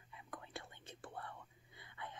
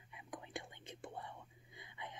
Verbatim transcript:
I'm going to link it below. I